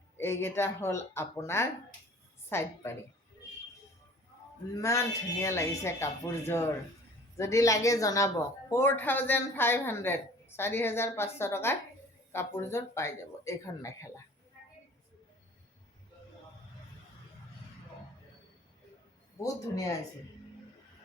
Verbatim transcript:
এইকেইটা হ'ল আপোনাৰ ছাইড পাৰি। ইমান ধুনীয়া লাগিছে কাপোৰযোৰ। যদি লাগে জনাব। ফ'ৰ থাউজেণ্ড ফাইভ হাণ্ড্ৰেড চাৰি হাজাৰ পাঁচশ টকাত কাপোৰযোৰ পাই যাব। এইখন মেখেলা বহুত ধুনীয়া হৈছে।